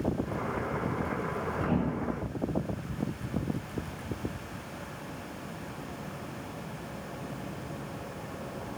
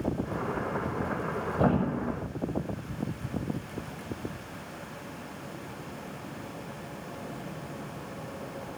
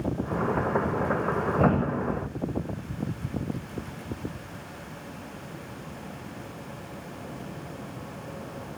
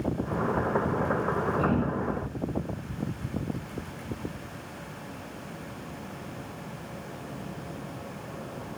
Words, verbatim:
(no speech)